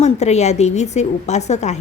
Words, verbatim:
मंत्र या देवीचे उपासक आहेत.